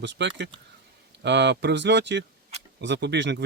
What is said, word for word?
безпеки. А при взльоті запобіжник